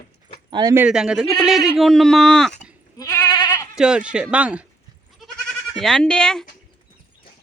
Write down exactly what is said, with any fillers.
அதேமாரி தங்கத்துக்கு பிள்ளைய தூக்கி ஒன்றுமா. சரி சரி வாங்க. ஏன்டே